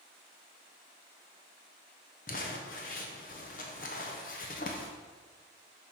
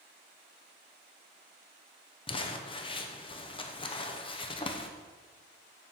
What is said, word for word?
(no speech)